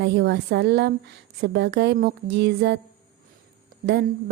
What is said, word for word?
alaihi wasallam sebagai mukjizat dan